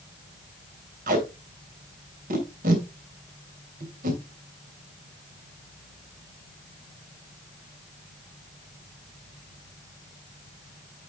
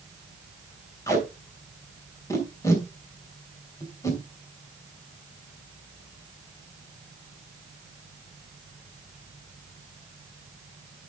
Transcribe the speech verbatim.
(no speech)